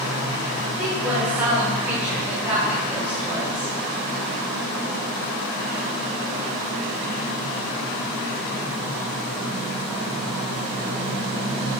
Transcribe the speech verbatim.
I think when someone pictures it, got me those words.